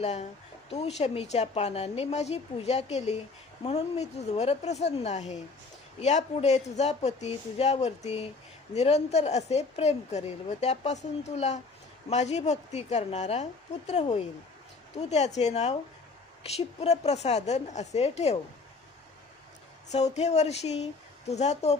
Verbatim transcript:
तू शमीच्या पानांनी माझी पूजा केली म्हणून मी तुझवर प्रसन्न आहे. यापुढे तुझा पती तुझ्यावरती निरंतर असे प्रेम करेल व त्यापासून तुला माझी भक्ती करणारा पुत्र होईल. तू त्याचे नाव क्षिप्रप्रसादन असे ठेव. चौथे वर्षी तुझा तो